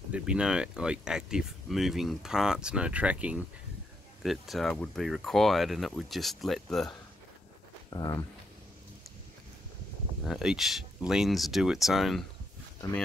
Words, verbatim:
there'd be no like active moving parts, no tracking that uh, would be required, and it would just let the um, uh, each lens do its own